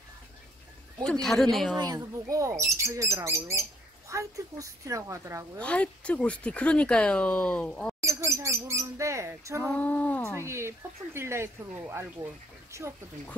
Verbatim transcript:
좀 다르네요. 영상에서 보고 저기 하더라고요. 화이트 고스티라고 하더라고요. 화이트 고스티, 그러니까요. 어. 근데 그건 잘 모르는데 저는 아. 저기 퍼플 딜라이트로 알고 키웠거든요.